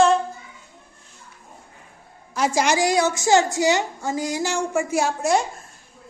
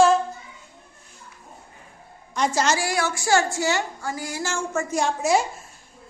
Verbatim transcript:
આ ચારેય અક્ષર છે અને એના ઉપરથી આપણે